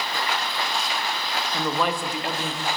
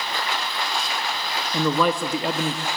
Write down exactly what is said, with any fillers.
and the life of the ebony